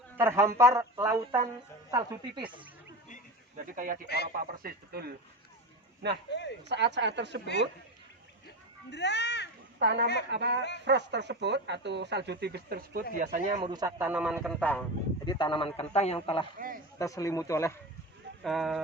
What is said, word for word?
terhampar lautan salju tipis. Jadi kayak di Eropa persis, betul. Nah, saat-saat tersebut tanaman apa frost tersebut atau salju tipis tersebut biasanya merusak tanaman kentang. Jadi tanaman kentang yang telah terselimuti oleh uh,